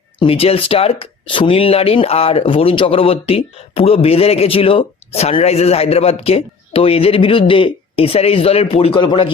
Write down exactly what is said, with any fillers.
Mitchell Starc, Sunil Narine আর বরুণ চক্রবর্তী পুরো বেঁধে রেখেছিল সানরাইজার্স হায়দ্রাবাদকে। তো এদের বিরুদ্ধে এসআরএইচ দলের পরিকল্পনা